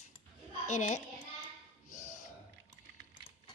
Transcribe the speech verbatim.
in it.